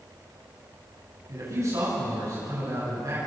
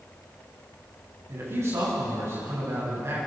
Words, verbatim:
In a few sophomores hung about in the back